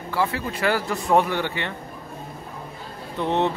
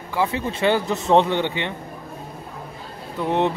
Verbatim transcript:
काफ़ी कुछ है जो स्टॉल्स लग रखे हैं, तो